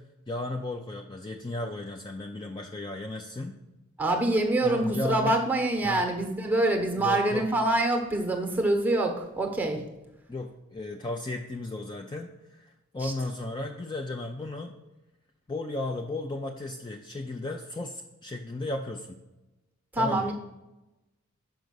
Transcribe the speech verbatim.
Yağını bol koy abla. Zeytinyağı koyacaksın sen. Ben biliyorum başka yağ yemezsin. Abi yemiyorum, kusura Yağını. bakmayın yani. Bizde böyle. Biz Yok margarin yok. falan yok bizde. Mısır özü yok. Okey. Yok. E, tavsiye ettiğimiz de o zaten. Ondan sonra güzelce ben bunu bol yağlı, bol domatesli şekilde sos şeklinde yapıyorsun. Tamam mı? Tamam.